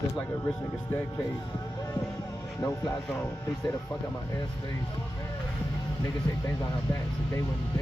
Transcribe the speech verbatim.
Just like a rich nigga staircase. No fly zone. Please stay the fuck out my airspace. Niggas say things on her back, so they wouldn't.